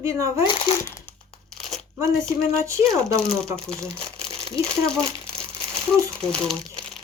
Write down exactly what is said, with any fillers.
Тобі на вечір. У мене сімена чиа давно так уже. Їх треба розходувати.